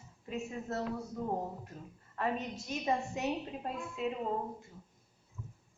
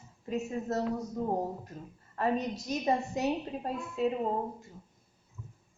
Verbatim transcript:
precisamos do outro. A medida sempre vai ser o outro.